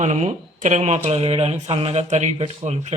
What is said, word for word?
మనము తిరగమాతలో వేయడానికి సన్నగా తరిగి పెట్టుకోవాలి.